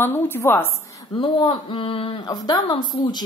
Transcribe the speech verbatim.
обмануть вас. Но в данном случае